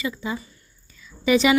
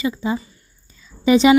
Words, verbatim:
शकता. त्याच्यानंतर